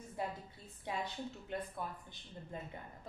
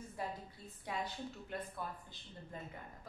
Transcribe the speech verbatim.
that decrease calcium two plus concentration in the blood donor.